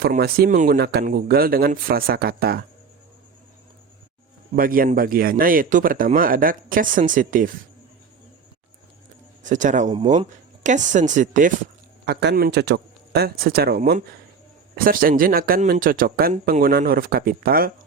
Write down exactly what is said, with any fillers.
informasi menggunakan Google dengan frasa kata. Bagian-bagiannya yaitu pertama ada case sensitive. Secara umum, case sensitive akan mencocok eh secara umum search engine akan mencocokkan penggunaan huruf kapital,